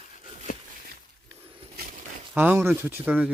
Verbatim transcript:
아무런 조치도 안 해줘.